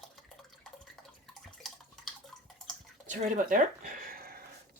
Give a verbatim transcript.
So right about there.